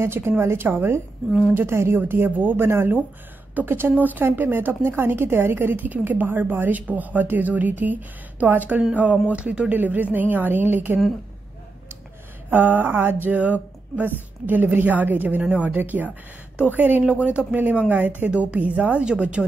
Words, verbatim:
Chicken वाले चावल जो तहरी होती है वो बना लूं। तो किचन में उस टाइम पे मैं तो अपने खाने की तैयारी करी थी क्योंकि बाहर बारिश बहुत तेज हो रही थी। तो आजकल मोस्टली तो डिलीवरीज नहीं आ रही, लेकिन आ, आज बस डिलीवरी आ गई जब इन्होंने ऑर्डर किया। तो खैर इन लोगों ने तो अपने लिए मंगाए थे दो पिज्ज़ा जो बच्चों